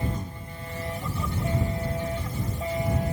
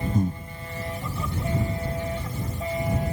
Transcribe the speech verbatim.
(no speech)